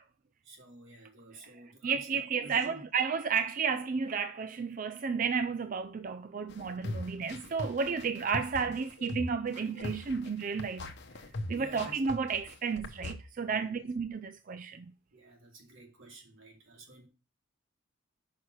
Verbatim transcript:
So yeah, so, so to Yes, answer yes, your yes. I was question, I was actually asking you that question first, and then I was about to talk about modern loneliness. So, what do you think? Are salaries keeping up with inflation in real life? We were yeah, talking about expense, right? So that brings me to this question. yeah, that's a great question, right? Uh, so in